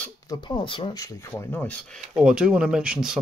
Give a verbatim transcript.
the parts are actually quite nice. Oh, I do want to mention something